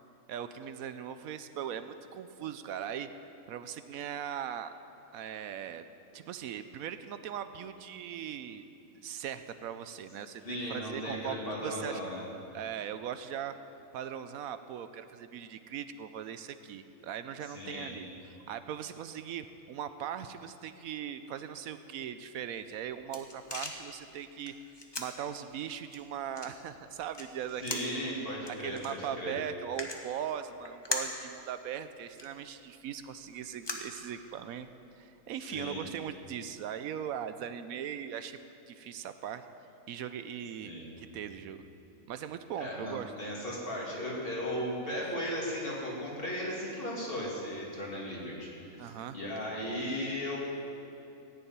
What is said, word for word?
É, o que me desanimou foi esse bagulho. É muito confuso, cara. Aí, pra você ganhar. É, tipo assim, primeiro que não tem uma build certa pra você, né? Você tem que fazer conforme você acha. É, eu gosto já padrãozão. Ah, pô, eu quero fazer build de crítico, vou fazer isso aqui. Aí não, já não Sim. tem ali. Aí pra você conseguir uma parte, você tem que fazer não sei o que diferente. Aí uma outra parte, você tem que matar os bichos de uma. Sabe? De aquele, aquele mapa aberto, ou o Cosma, um boss de mundo aberto, que é extremamente difícil conseguir esses, esses equipamentos. Enfim, Sim. eu não gostei muito disso. Aí eu ah, desanimei, achei difícil essa parte e joguei e quitei do jogo. Mas é muito bom, é, eu não, gosto. Tem essas partes. Eu, eu, o pé foi ele assim, não, eu comprei ele assim que lançou esse Throne of Liberty. Uh-huh. E aí eu